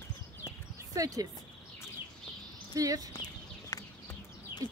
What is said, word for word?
sekiz. bir, iki,